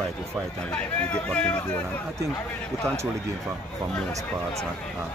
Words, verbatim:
fight, we fight, and we get back in the goal. And I think we control the game for, for most parts. And, uh,